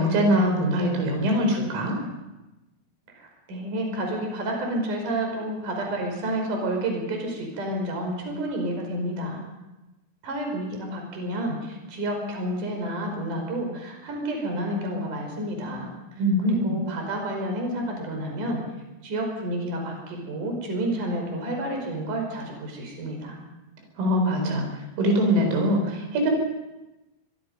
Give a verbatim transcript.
경제나 문화에도 영향을 줄까? 네, 가족이 바닷가 근처에 살아도 바다가 일상에서 멀게 느껴질 수 있다는 점 충분히 이해가 됩니다. 사회 분위기가 바뀌면 지역 경제나 문화도 함께 변하는 경우가 많습니다. 음, 그리고 바다 관련 행사가 늘어나면 지역 분위기가 바뀌고 주민 참여도 활발해지는 걸 자주 볼 수 있습니다. 어, 맞아. 우리 동네도 해변